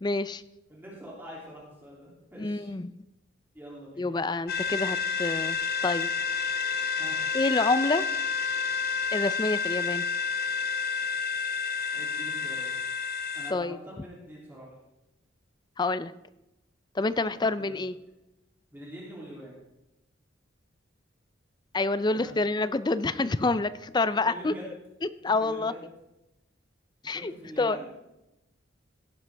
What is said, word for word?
ماشي. نفسي اوقعك صراحه في السؤال ده. ماشي. امم يلا بينا. يبقى انت كده هت طيب، ها. ايه العملة الرسمية في اليابان؟ اديني خيارات. انا طيب محتار بين اتنين صراحه. هقولك. طب انت محتار بين ايه؟ بين الين واليوان. ايوه دول الاختيارين اللي انا كنت قدامهم لك، اختار بقى. تقولي بجد؟ اه بتقولي والله. بجد؟ انت قلت في اليابان. اختار.